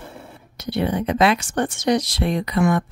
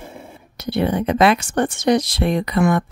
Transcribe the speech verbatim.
to do like a back split stitch, so you come up